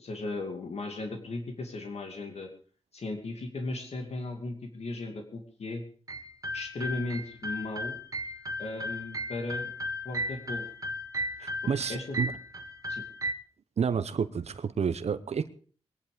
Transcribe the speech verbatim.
seja uma agenda política, seja uma agenda científica, mas servem algum tipo de agenda, o que é extremamente mau, ahm, para qualquer povo. Porque Mas, esta. Sim. não, não, desculpa, desculpa, Luís. Ah, é que